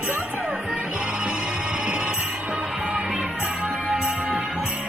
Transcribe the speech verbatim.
(no speech)